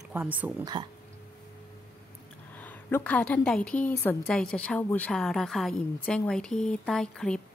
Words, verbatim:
ความสูงค่ะลูกค้าท่านใดที่สนใจจะเช่าบูชาราคาอิ่มแจ้งไว้ที่ใต้คลิป